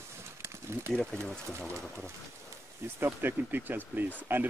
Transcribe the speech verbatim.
He stop taking pictures, please. And